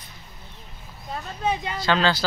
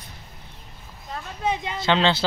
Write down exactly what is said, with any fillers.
সামনে আসলাম।